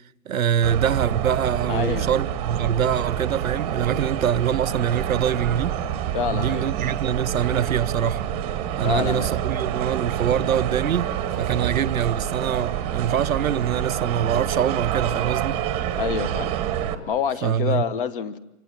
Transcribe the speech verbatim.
آه، دهب بقى ايوه وشرم والغردقه وكده، فاهم الاماكن اللي انت اللي هم اصلا بيعملوا فيها دايفنج دي. فعلا. دي من ضمن ايوه الحاجات اللي انا نفسي اعملها فيها بصراحه. انا عندي فعلا. ناس صحابي عملوا الحوار ده قدامي، فكان عاجبني قوي، بس انا ما ينفعش اعمله لان انا لسه ما بعرفش اعوم او كده، فاهم قصدي؟ ايوه فعلا. ما هو ف عشان كده لازم